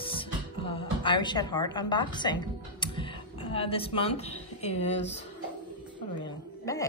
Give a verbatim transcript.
uh, Irish at Heart unboxing. Uh, this month is, what are we in? May.